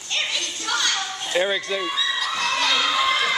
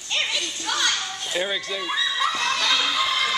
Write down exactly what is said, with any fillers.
Eric's out.